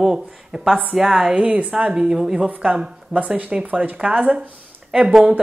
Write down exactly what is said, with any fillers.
vou passear aí, sabe? E vou ficar bastante tempo fora de casa. É bom